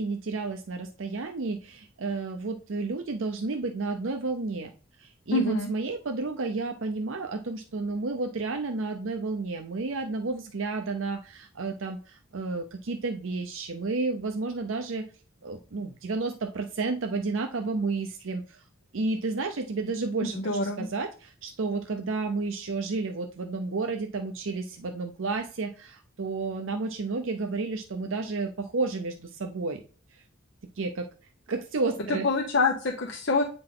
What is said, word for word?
и не терялась на расстоянии. Э, вот люди должны быть на одной волне. И вот с Мгм. моей подругой я понимаю о том, что ну, мы вот реально на одной волне, мы одного взгляда на э, там э, какие-то вещи, мы, возможно, даже э, ну, девяносто процентов одинаково мыслим. И ты знаешь, я тебе даже больше хочу Здорово. сказать, что вот когда мы еще жили вот в одном городе, там учились в одном классе, то нам очень многие говорили, что мы даже похожи между собой, такие как, как Это сестры. получается как сё